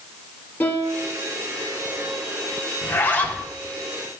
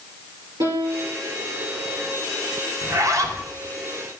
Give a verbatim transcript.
(no speech)